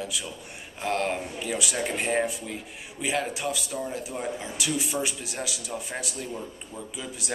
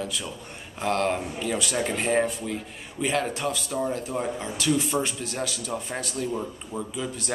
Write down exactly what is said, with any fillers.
Um, you know, second half, we, we had a tough start. I thought our two first possessions offensively were, were good possessions.